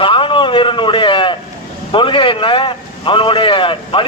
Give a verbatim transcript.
ராணுவ வீரனுடைய கொள்கை என்ன, அவனுடைய